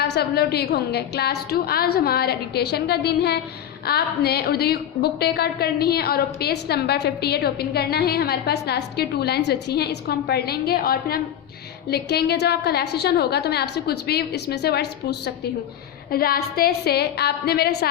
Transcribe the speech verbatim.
आप सब लोग ठीक होंगे। क्लास टू, आज हमारा डिक्टेशन का दिन है। आपने उर्दू की बुक टेक आउट करनी है और पेज नंबर अट्ठावन ओपन करना है। हमारे पास लास्ट के टू लाइन्स बची हैं, इसको हम पढ़ लेंगे और फिर हम लिखेंगे। जब आपका लास्ट सेशन होगा तो मैं आपसे कुछ भी इसमें से वर्ड्स पूछ सकती हूँ। रास्ते से, आपने मेरे साथ